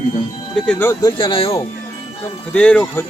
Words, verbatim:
이렇게 넣, 넣잖아요. 그럼 그대로 거,